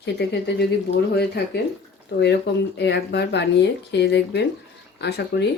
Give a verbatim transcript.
খেতে খেতে যদি বোর হয়ে থাকেন তো এরকম একবার বানিয়ে খেয়ে দেখবেন, আশা করি